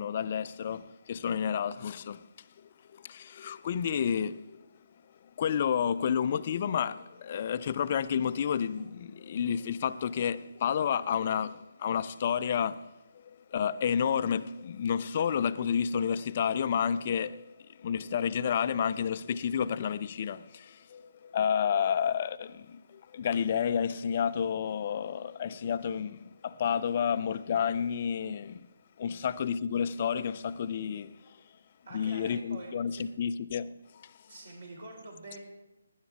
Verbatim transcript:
dall'estero che sono in Erasmus. Quindi quello, quello è un motivo, ma eh, c'è proprio anche il motivo di, il, il fatto che Padova ha una, ha una storia eh, enorme, non solo dal punto di vista universitario, ma anche universitario in generale, ma anche nello specifico per la medicina. Uh, Galilei ha insegnato, ha insegnato a Padova, Morgagni, un sacco di figure storiche, un sacco di, di rivoluzioni scientifiche. Se mi ricordo bene,